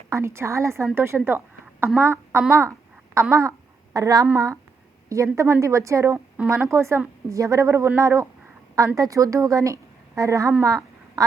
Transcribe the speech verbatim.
అని చాలా సంతోషంతో అమ్మా అమ్మా అమ్మా రామ్మ, ఎంతమంది వచ్చారో మన కోసం, ఎవరెవరు ఉన్నారో అంతా చూద్దువు కానీ రామ్మ